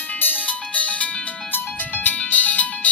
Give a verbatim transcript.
(no speech)